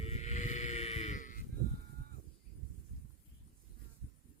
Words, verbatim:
(no speech)